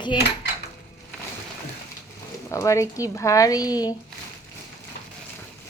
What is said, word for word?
বাবারে কি ভারী।